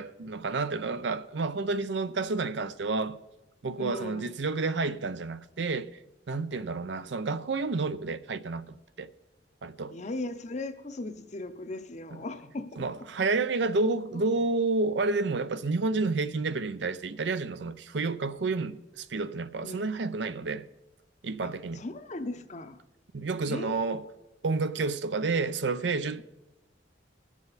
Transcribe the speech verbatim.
のかなっていうのは、なんか、まあ本当にその合唱団に関しては、僕はその実力で入ったんじゃなくて、なんて言うんだろうな、その楽譜を読む能力で入ったなと思ってて、割と。いやいや、それこそ実力ですよ。その早読みがどう、どう、あれでもやっぱ日本人の平均レベルに対してイタリア人のその楽譜を読むスピードってやっぱそんなに速くないので、一般的に。そうなんですか。よくその音楽教室とかでソルフェージュ